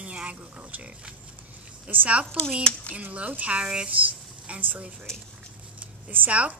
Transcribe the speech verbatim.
agriculture. The South believed in low tariffs and slavery. The South